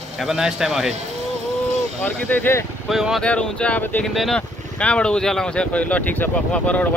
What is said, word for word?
Have a nice time ahead. फर्किँदै थिए खोइ उहाँ त्यहाँ हुन्छ अब देखिँदैन कहाँबाट उज्यालो आउँछ खोइ ल ठीक छ परबाट